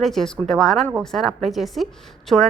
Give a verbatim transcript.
Apply చేసుకుంటే వారానికి ఒకసారి అప్లై చేసి చూడండి.